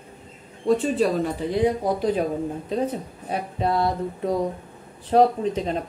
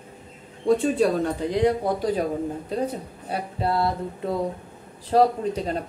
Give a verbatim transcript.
প্রচুর জগন্নাথ আছে, কত জগন্নাথ দেখেছো, একটা দুটো সব পুরীতে কেনা।